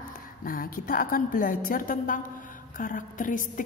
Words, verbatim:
Nah, kita akan belajar tentang karakteristik